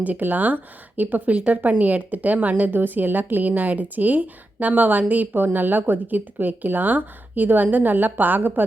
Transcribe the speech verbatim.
செஞ்சுக்கலாம். இப்போ ஃபில்டர் பண்ணி எடுத்துகிட்டு மண் தூசி எல்லாம் க்ளீன் ஆகிடுச்சி. நம்ம வந்து இப்போ நல்லா கொதிக்கிறதுக்கு வைக்கலாம். இது வந்து நல்லா பாகு